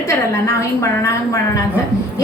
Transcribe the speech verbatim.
ಹೇಳ್ತಾರಲ್ಲ ನಾವು ಹಿಂಗ್ ಮಾಡೋಣ ಹಂಗ್ ಮಾಡೋಣ ಅಂತ